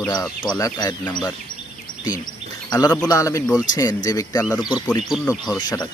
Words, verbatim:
সূরা তালাক আয়াত নাম্বার তিন। আল্লাহ রাব্বুল আলামিন বলছেন, যে ব্যক্তি আল্লাহর উপর পরিপূর্ণ ভরসা রাখে,